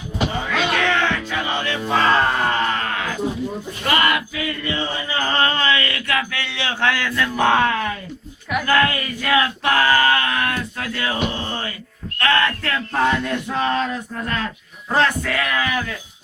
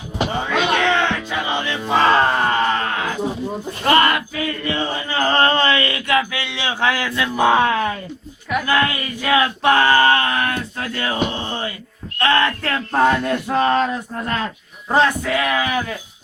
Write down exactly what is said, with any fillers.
Капелю на голові, капелю хай немає. Найде пан студіуй. А ти, пане, що розказати про себе?